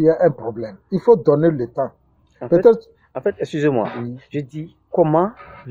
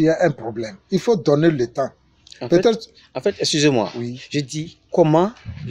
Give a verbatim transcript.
il y a un problème. Il faut donner le temps. En Peut-être. En fait, excusez-moi, oui. Je dis comment